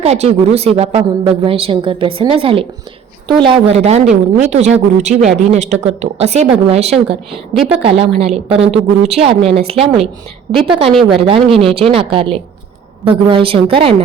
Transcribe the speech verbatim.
साधकाची गुरुसेवा पाहून भगवान शंकर प्रसन्न झाले. तुला वरदान देऊन मी तुझ्या गुरुची व्याधी नष्ट करतो असे भगवान शंकर दीपकाला म्हणाले. परंतु गुरुची आज्ञा नसल्यामुळे दीपकाने वरदान घेण्याचे नाकारले. भगवान शंकरांना